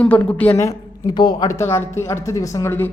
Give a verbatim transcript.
പെൺകുട്ടി തന്നെ ഇപ്പോൾ അടുത്ത കാലത്ത് അടുത്ത ദിവസങ്ങളിൽ